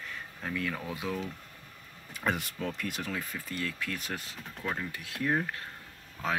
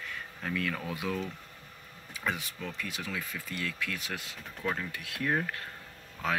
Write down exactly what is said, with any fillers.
I mean, although as a small pizza, it's only fifty-eight pieces according to here. I